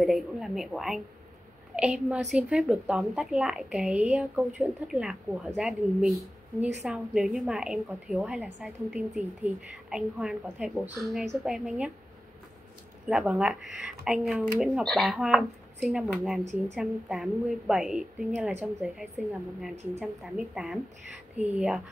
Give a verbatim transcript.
Đấy cũng là mẹ của anh. Em xin phép được tóm tắt lại cái câu chuyện thất lạc của gia đình mình như sau. Nếu như mà em có thiếu hay là sai thông tin gì thì anh Hoan có thể bổ sung ngay giúp em anh nhé. Dạ vâng ạ. Anh Nguyễn Ngọc Bá Hoan sinh năm một nghìn chín trăm tám mươi bảy, tuy nhiên là trong giấy khai sinh là một nghìn chín trăm tám mươi tám. Thì